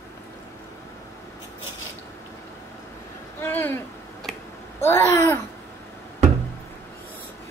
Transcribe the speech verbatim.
Mm. Ah.